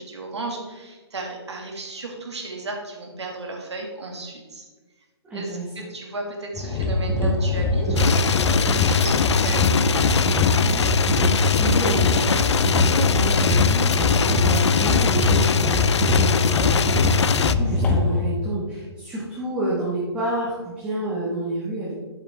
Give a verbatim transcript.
du orange, tu arri arrives surtout chez les arbres qui vont perdre leurs feuilles ensuite. Est-ce que Intéressant. tu vois peut-être ce phénomène là où tu habites ou pas? Oui, effectivement, parfois dans les champs, heu, on voit des feuilles qui tombent, heu, surtout juste avant qu'elles tombent. Surtout, heu, dans les parcs ou bien, heu, dans les rues avec